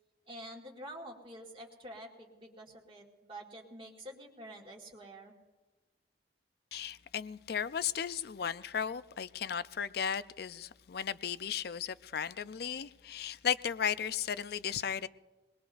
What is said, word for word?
And the drama feels extra epic because of it. Budget makes a difference, I swear. And there was this one trope I cannot forget is when a baby shows up randomly. Like the writers suddenly decided